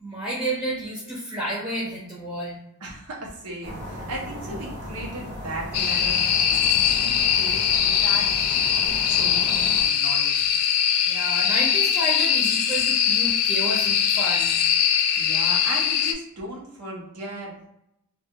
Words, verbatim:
My Beyblade used to fly away and hit the wall. Same. I think so. We created background music that didn't choke on noise. Yeah, nineties childhood is equal to pure chaos and fun. Yeah, and just don't forget